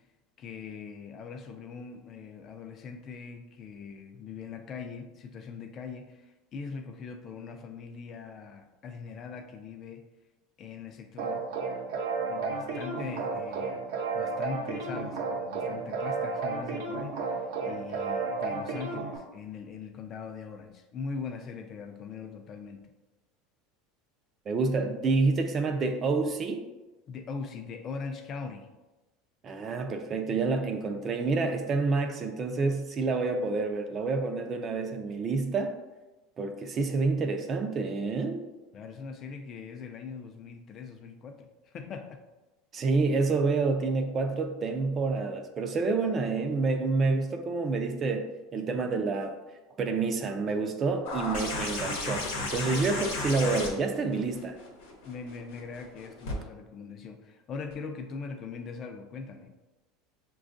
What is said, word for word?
que habla sobre un eh, adolescente que vive en la calle, situación de calle, y es recogido por una familia adinerada que vive en el sector bastante, eh, bastante, ¿sabes? Bastante pasta, como dicen por ahí, y de Los Ángeles, en el, en el condado de Orange. Muy buena serie, te la recomiendo totalmente. Me gusta. Dijiste que se llama The O C. The O C, de Orange County. Ah, perfecto, ya la encontré. Y mira, está en Max, entonces sí la voy a poder ver. La voy a poner de una vez en mi lista, porque sí se ve interesante, ¿eh? Claro, es una serie que es del año dos mil tres, dos mil cuatro. Sí, eso veo, tiene cuatro temporadas, pero se ve buena, ¿eh? Me, me gustó cómo me diste el tema de la premisa, me gustó y me enganchó. Entonces yo creo que sí la voy a ver, ya está en mi lista. Me, me, me agrada que es tu otra recomendación. Ahora quiero que tú me recomiendes algo, cuéntame.